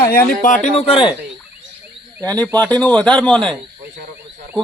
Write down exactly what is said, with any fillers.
એની પાર્ટીનું કરે, એની પાર્ટીનું વધારે માને.